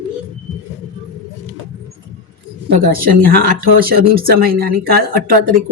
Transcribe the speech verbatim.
बघा शनी हा आठवा शनीचा महिना आणि काल अठरा तारीख